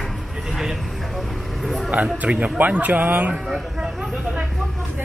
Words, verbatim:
Antrinya panjang.